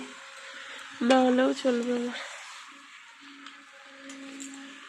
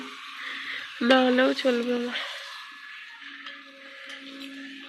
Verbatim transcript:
না হলেও চলবে আমার।